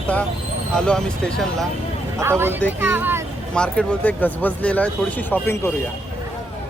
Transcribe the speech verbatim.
आता आलो आम्ही स्टेशनला. आता बोलते की मार्केट बोलते गजबजलेलं आहे, थोडीशी शॉपिंग करूया.